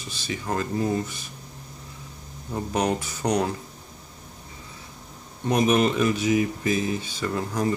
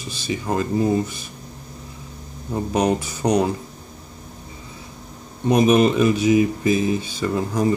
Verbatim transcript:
to see how it moves. About phone. Model L G P seven hundred.